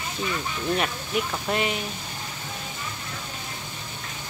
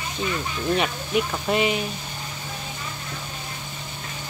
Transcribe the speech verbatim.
Chủ nhật đi cà phê.